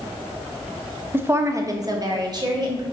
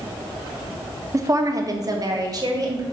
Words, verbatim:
The former had been so very cheery and